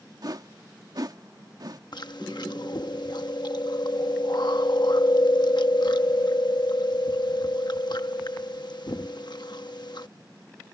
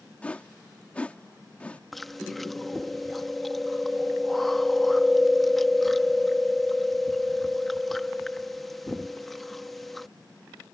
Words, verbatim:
(no speech)